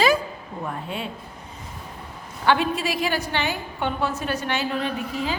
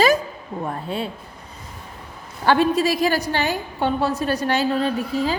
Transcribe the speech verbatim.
हुआ है। अब इनकी देखिए रचनाएं, कौन कौन सी रचनाएं इन्होंने लिखी हैं।